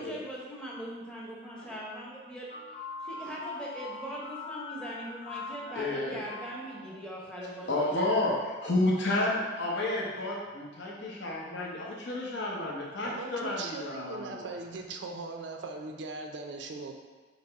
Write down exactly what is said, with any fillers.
چه بازی که من بهتون گفتم شهروند بیاد حتی به ادوارد گفتم میزنی رو مایکت بعدا گردن میگیری آخر بازی. آقا هوتن آقای ادوارد هوتن که شهروند. آقا چرا شهرونده؟ فکت دارن دیگه. نفری که چهار نفر رو گردنشون